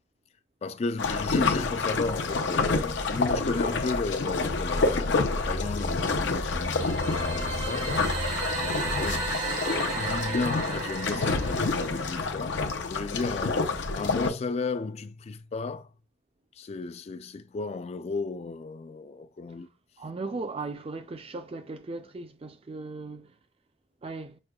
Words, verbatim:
Parce que je sais qu'on ça va en fait. Euh, moi, je connais un peu le, la, la, la, la langue de l'utilisation et bien, j'aime bien ça. Je veux dire, un, un bon salaire où tu ne te prives pas, c'est quoi en euros euh, en Colombie? En euros, ah, il faudrait que je sorte la calculatrice parce que, allez,